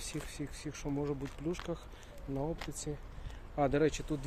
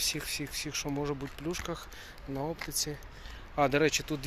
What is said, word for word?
всіх-всіх-всіх, що може бути в плюшках на оптиці. А, до речі, тут